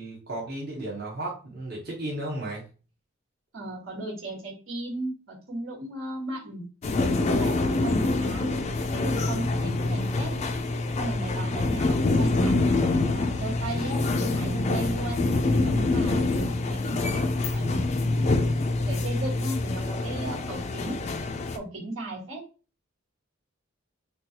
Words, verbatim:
Thì có cái địa điểm nào hot để check in nữa không mày? Ờ, có đồi chè Trái Tim, có thung lũng uh, Mặn, không cả những cái hết. Xong rồi nó phải có dâu tây á, tây luôn. Để xây dựng á, nó có cái cổng kính, cổng kính dài phết.